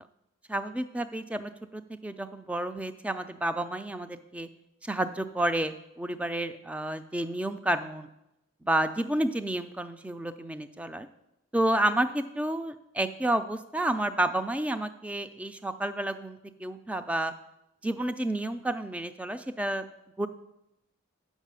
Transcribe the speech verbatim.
আ স্বাভাবিকভাবেই যে আমরা ছোট থেকে যখন বড় হয়েছি আমাদের বাবা-মাই আমাদেরকে সাহায্য করে পরিবারের আ যে নিয়ম-কানুন বা জীবনের যে নিয়ম-কানুন সেগুলোকে মেনে চলার। তো আমার ক্ষেত্রেও একই অবস্থা। আমার বাবা-মাই আমাকে এই সকালবেলা ঘুম থেকে উঠা বা জীবনের যে নিয়ম-কানুন মেনে চলা সেটা গড়